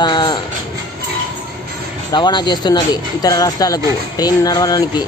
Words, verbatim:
రవాణా చేస్తున్నది ఇతర రాష్ట్రాలకు ట్రైన్ నడవడానికి.